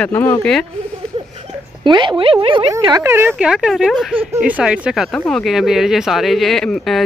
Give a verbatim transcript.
खत्म हो गया। वे वे वे वे क्या कर रहे हो क्या कर रहे हो? इस साइड से खत्म हो गए बेर ये सारे ये